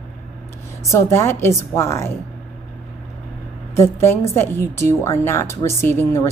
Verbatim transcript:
So that is why the things that you do are not receiving the